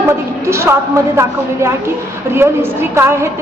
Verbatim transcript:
मध्ये इतकी शॉर्टमध्ये दाखवलेली आहे की रिअल हिस्ट्री काय आहे